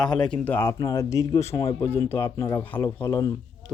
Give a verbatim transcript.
তাহলে কিন্তু আপনারা দীর্ঘ সময় পর্যন্ত আপনারা ভালো ফলন